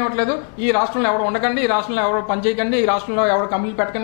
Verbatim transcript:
ఈ రాష్ట్రంలో ఎవరు ఉండకండి, ఈ రాష్ట్రంలో ఎవరు పనిచేయకండి, ఈ రాష్ట్రంలో ఎవరు కంపెనీలు పెట్టకండి.